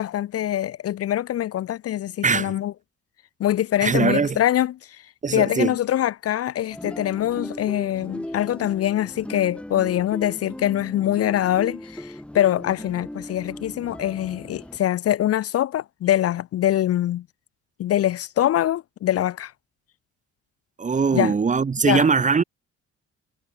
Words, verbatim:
bastante, el primero que me contaste, ese sí suena muy, muy diferente, La muy verdad que extraño. eso Fíjate que sí. nosotros acá este, tenemos eh, algo también así que podríamos decir que no es muy agradable, pero al final pues sí es riquísimo. Eh, se hace una sopa de la, del, del estómago de la vaca. Oh, Ya, wow, se ya. llama rango.